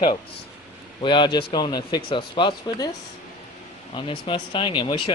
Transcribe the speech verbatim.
coats. We are just going to fix our spots with this on this Mustang, and we should